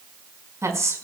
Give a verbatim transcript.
That's